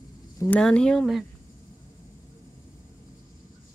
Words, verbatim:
Non-human.